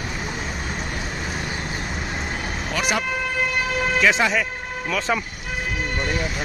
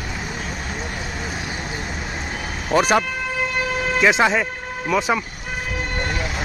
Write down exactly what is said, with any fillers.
और साहब कैसा है मौसम?